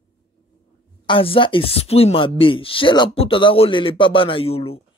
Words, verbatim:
Aza esprit mabe. Chez la puta da rolele pa bana yolo.